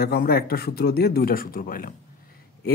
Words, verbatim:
দেখো আমরা একটা সূত্র দিয়ে দুইটা সূত্র পাইলাম।